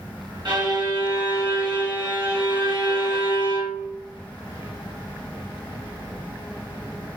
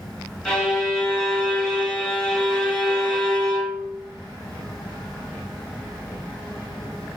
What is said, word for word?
(no speech)